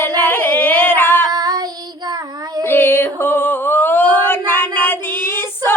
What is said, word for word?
लहराएगा ए हो ननदी।